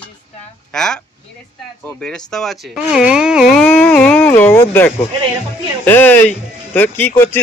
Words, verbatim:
হ্যাঁ ও বেরেস্তাও আছে। দেখো এই তোর কি করছিস?